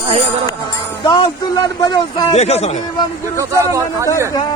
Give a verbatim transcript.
दास दुल्हन बनो साहब। देखो साहब।